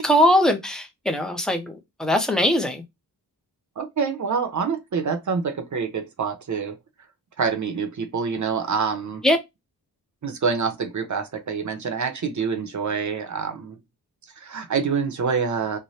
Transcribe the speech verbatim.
called and you know, I was like, "Well, that's amazing." Okay, well, honestly, that sounds like a pretty good spot to try to meet new people, you know. Um, Yeah. just going off the group aspect that you mentioned, I actually do enjoy um I do enjoy uh